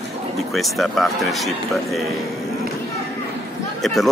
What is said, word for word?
di questa partnership e, e per